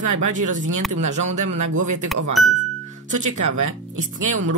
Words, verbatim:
najbardziej rozwiniętym narządem na głowie tych owadów. Co ciekawe, istnieją